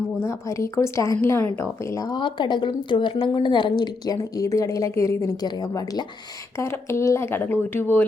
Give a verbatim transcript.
പോകുന്നത്. അപ്പോൾ അരീക്കോട് സ്റ്റാൻഡിലാണ് കേട്ടോ. അപ്പോൾ എല്ലാ കടകളും ത്രിവർണ്ണം കൊണ്ട് നിറഞ്ഞിരിക്കുകയാണ്. ഏത് കടയിലാണ് കയറിയത് എനിക്കറിയാൻ പാടില്ല, കാരണം എല്ലാ കടകളും ഒരുപോലെ